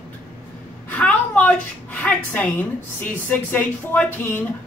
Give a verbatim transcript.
How much hexane, C six H fourteen,